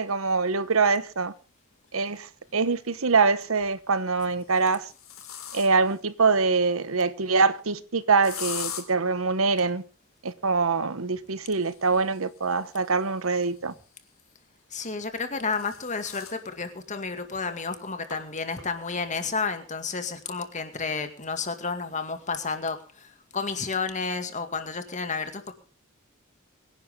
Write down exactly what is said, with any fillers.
como lucro a eso. Es, es difícil a veces cuando encarás eh, algún tipo de, de actividad artística que, que te remuneren. Es como difícil, está bueno que puedas sacarle un rédito. Sí, yo creo que nada más tuve suerte porque justo mi grupo de amigos como que también está muy en esa, entonces es como que entre nosotros nos vamos pasando comisiones o cuando ellos tienen abiertos